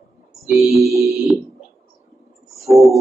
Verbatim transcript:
three, four.